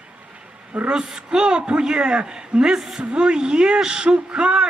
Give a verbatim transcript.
Розкопує, не своє шукає.